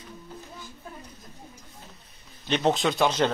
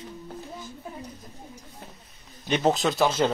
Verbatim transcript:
Les boxeurs targés.